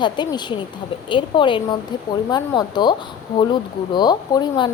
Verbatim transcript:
সাথে মিশিয়ে নিতে হবে। এরপর এর মধ্যে পরিমাণ মতো হলুদ গুঁড়ো, পরিমাণ